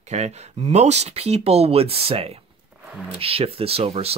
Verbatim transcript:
Okay? Most people would say, I'm going to shift this over so